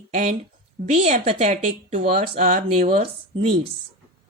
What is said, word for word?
and be empathetic towards our neighbors' needs.